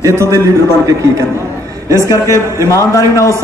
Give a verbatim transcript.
इत्थों के लीडर बन के की करना। इस करके ईमानदारी ना